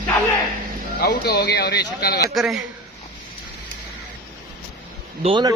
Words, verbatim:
out हो गया और ये शक्ल करें दो